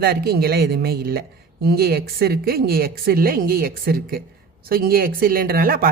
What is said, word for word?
தான் இருக்குது, இங்கெல்லாம் எதுவுமே இல்லை. இங்கே எக்ஸ் இருக்குது, இங்கே எக்ஸ் இல்லை, இங்கே எக்ஸ் இருக்குது. ஸோ இங்கே எக்ஸ் இல்லைன்றனால அப்போ